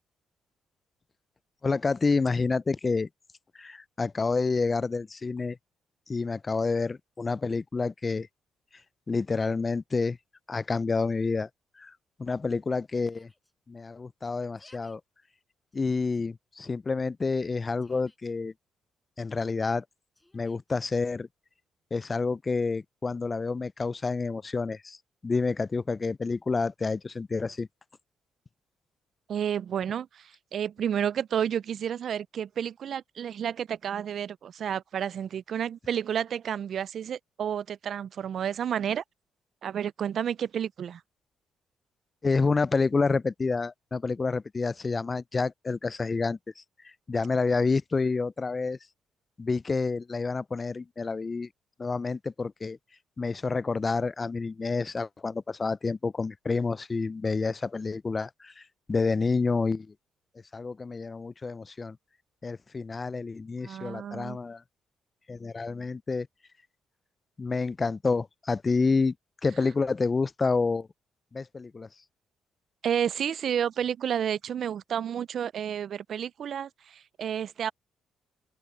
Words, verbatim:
Hola Katy, imagínate que acabo de llegar del cine y me acabo de ver una película que literalmente ha cambiado mi vida. Una película que me ha gustado demasiado y simplemente es algo que en realidad me gusta hacer, es algo que cuando la veo me causa emociones. Dime, Katiuska, ¿qué película te ha hecho sentir así? Eh, bueno, eh, primero que todo, yo quisiera saber qué película es la que te acabas de ver, o sea, para sentir que una película te cambió así se- o te transformó de esa manera. A ver, cuéntame qué película. Es una película repetida, una película repetida, se llama Jack el Cazagigantes. Ya me la había visto y otra vez vi que la iban a poner y me la vi nuevamente porque me hizo recordar a mi niñez, a cuando pasaba tiempo con mis primos y veía esa película desde niño y es algo que me llenó mucho de emoción. El final, el inicio, la Ah, trama, generalmente me encantó. ¿A ti qué película te gusta o ves películas? eh, sí, sí veo películas, de hecho me gusta mucho eh, ver películas. Este,